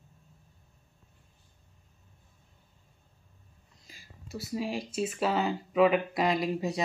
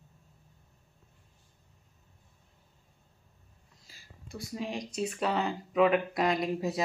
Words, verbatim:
तो उसने एक चीज़ का प्रोडक्ट का लिंक भेजा